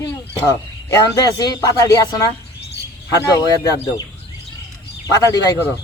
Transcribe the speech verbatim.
হ্যাঁ এখন তো আছি পাতাড়ি আছে না হাত দাও হাত দাও পাতাড়ি ভাই করো